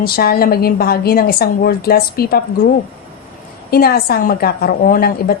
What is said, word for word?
na maging bahagi ng isang world-class P-pop group. Inaasang magkakaroon ng iba't